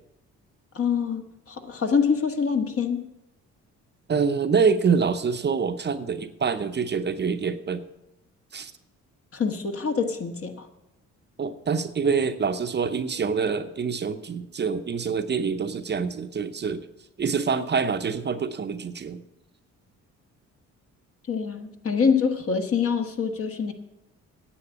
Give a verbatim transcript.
哦，好，好像听说是烂片。呃，那个老实说，我看的一半我就觉得有一点笨。很俗套的情节哦。哦，但是因为老实说，英雄的英雄主这种英雄的电影都是这样子，就是一直翻拍嘛，就是换不同的主角。对呀，反正就核心要素就是那。